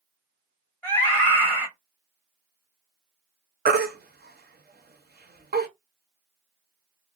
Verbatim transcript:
(no speech)